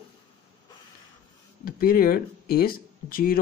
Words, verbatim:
The period is zero